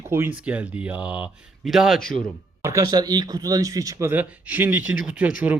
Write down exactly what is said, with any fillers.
coins geldi ya. Bir daha açıyorum. Arkadaşlar ilk kutudan hiçbir şey çıkmadı. Şimdi ikinci kutuyu açıyorum.